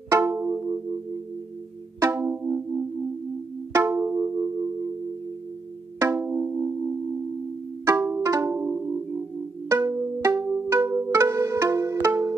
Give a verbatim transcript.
(no speech)